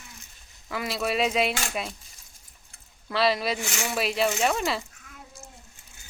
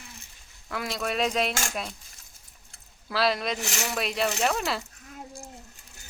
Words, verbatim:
અમને કોઈ લઈ જાય નહીં કાંઈ. મારે વેદની મુંબઈ જાવ જાવ ને